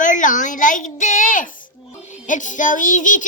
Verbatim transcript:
Line like this. It's so easy to